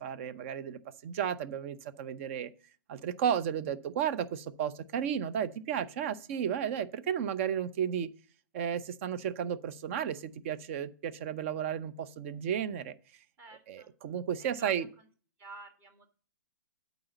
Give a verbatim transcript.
fare magari delle passeggiate, abbiamo iniziato a vedere altre cose, le ho detto: "Guarda questo posto è carino, dai ti piace? Ah sì, vai dai, perché non magari non chiedi, ehm, se stanno cercando personale, se ti piace piacerebbe lavorare in un posto del genere." E Certo, e comunque sia, e poi a sai consigliarli, a mo